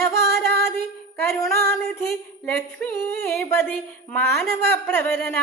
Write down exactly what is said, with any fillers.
വാരാതി കരുണാനിധി ലക്ഷ്മീപതി മാനവ പ്രവരന